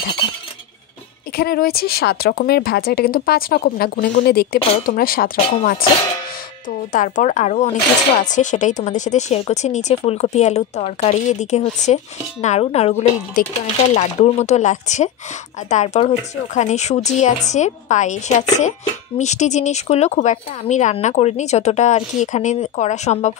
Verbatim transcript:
দেখো এখানে রয়েছে সাত রকমের ভাজা, এটা কিন্তু পাঁচ রকম না, গুনে গুনে দেখতে পারো তোমরা সাত রকম আছে। তো তারপর আরও অনেক কিছু আছে, সেটাই তোমাদের সাথে শেয়ার করছি। নিচে ফুলকপি আলুর তরকারি, এদিকে হচ্ছে নাড়ু, নাড়ুগুলো দেখতে অনেকটা লাড্ডুর মতো লাগছে। আর তারপর হচ্ছে ওখানে সুজি আছে, পায়েস আছে, মিষ্টি জিনিসগুলো খুব একটা আমি রান্না করিনি, যতটা আর কি এখানে করা সম্ভব